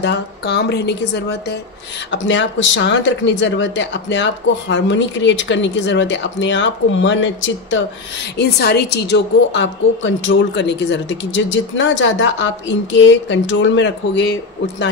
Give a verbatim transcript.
काम रहने की ज़रूरत है, अपने आप को शांत रखने की ज़रूरत है, अपने आप को हार्मोनी क्रिएट करने की ज़रूरत है, अपने आप को मन चित्त इन सारी चीज़ों को आपको कंट्रोल करने की ज़रूरत है कि जो जितना ज़्यादा आप इनके कंट्रोल में रखोगे उतना